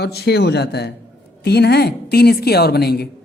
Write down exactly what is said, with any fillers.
और छः हो जाता है, तीन है, तीन इसके और बनेंगे।